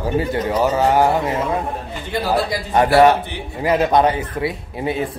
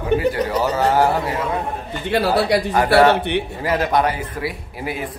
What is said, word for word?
Ini jadi orang ya kan. Cici kan nonton kan Cici ada, Ci. Ini ada para istri, ini istri